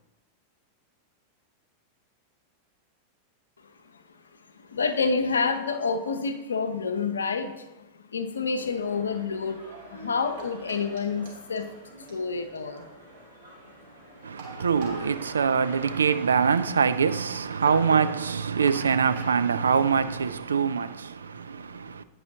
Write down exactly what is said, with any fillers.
But then you have the opposite problem, right? Information overload. How would anyone sift through it all? True, it's a delicate balance, I guess. How much is enough and how much is too much?